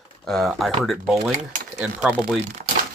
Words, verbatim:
Uh, I heard it bowling, and probably